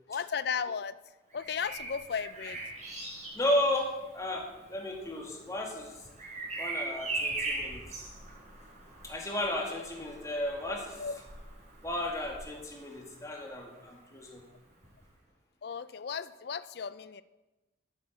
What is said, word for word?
What other what? Okay, you want to go for a break? No, uh, let me close. Once is one hour twenty minutes. I say one hour twenty minutes. Uh, once is one hundred and twenty minutes. That's what I'm, I'm closing. Oh, okay. What's what's your minute?